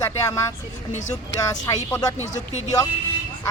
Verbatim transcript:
যাতে আমাক নিযুক্তি চাৰি পদত নিযুক্তি দিয়ক